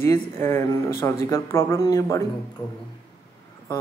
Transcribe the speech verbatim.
Disease and surgical problem in your body? No problem.